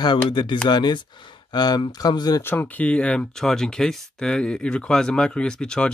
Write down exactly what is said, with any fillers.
how the design is. Um, comes in a chunky um, charging case. The, it requires a micro U S B charger